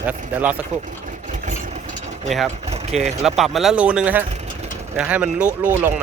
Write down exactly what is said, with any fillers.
เดี๋ยวเดี๋ยวรอสักครู่นี่ครับโอเคเราปรับมาแล้วรูนึงนะฮะเดี๋ยวให้มันรูรูลง